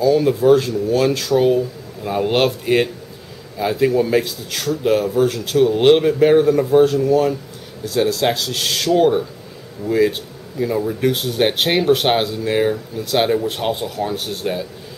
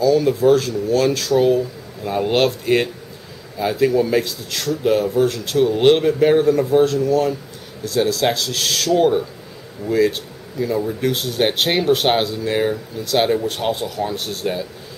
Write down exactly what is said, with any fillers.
own the version one troll, and I loved it. I think what makes the, tr the version two a little bit better than the version one is that it's actually shorter, which, you know, reduces that chamber size in there inside it, which also harnesses that